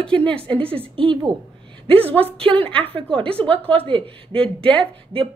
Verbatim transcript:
wickedness, and this is evil. This is what's killing Africa. This is what caused the, the death, the